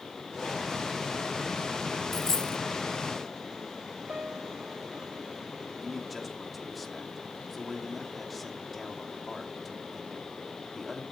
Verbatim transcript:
And you just want to respect. So when the nuthatch sat down on the bark to pick it, the other